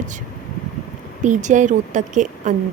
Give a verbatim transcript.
PGI Rohtak के अंदर